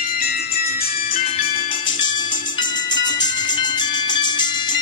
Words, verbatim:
(no speech)